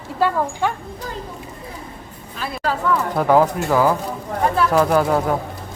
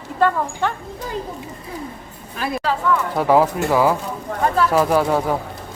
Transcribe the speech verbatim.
이따가 올까? 이거 이거. 아니, 가서. 자, 나왔습니다. 가자. 자, 자, 자, 자.